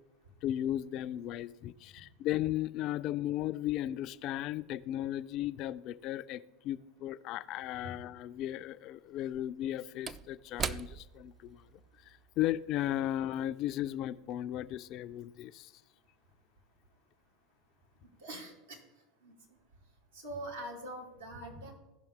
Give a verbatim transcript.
to use them wisely. Then, uh, the more we understand technology, the better equipped uh, uh, we, uh, we will be to face the challenges from tomorrow. Let, uh, this is my point. What do you say about this? So as of that